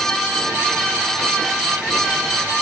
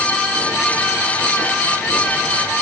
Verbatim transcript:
(no speech)